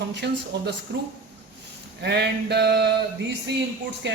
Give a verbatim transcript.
functions of the screw, and uh, these three inputs can